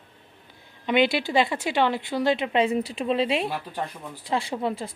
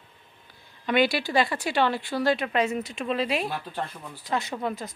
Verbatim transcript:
আমি এটা একটু দেখাচ্ছি, এটা অনেক সুন্দর, এটা প্রাইসিংটা একটু বলে দেই। মাত্র চারশো পঞ্চাশ।